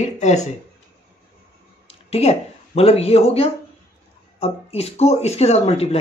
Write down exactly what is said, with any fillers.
ऐसे, ठीक है, मतलब ये हो गया। अब इसको इसके साथ मल्टीप्लाई